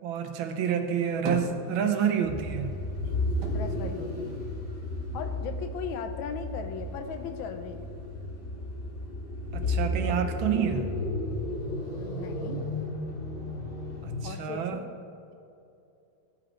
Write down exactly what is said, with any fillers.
और चलती रहती है, रस रस भरी होती है। रस भरी होती है और जबकि कोई यात्रा नहीं कर रही है पर फिर भी चल रही है। अच्छा, कहीं आँख तो नहीं है? नहीं। अच्छा,